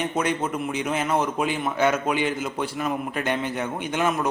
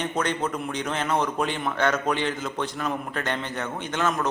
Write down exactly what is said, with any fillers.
கூடை போட்டு மூடிடுவோம். ஏன்னா ஒரு கோழி வேறு கோழி இடத்துல போச்சுன்னா நம்ம முட்டை டேமேஜ் ஆகும். இதெல்லாம் நம்மளோட